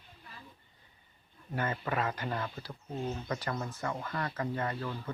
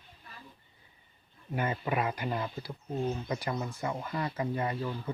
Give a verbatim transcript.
นายปรารถนาพุทธภูมิประจำวันเสาร์ห้ากันยายนพุท